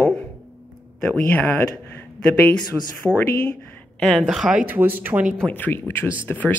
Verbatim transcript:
that we had, the base was forty and the height was twenty point three, which was the first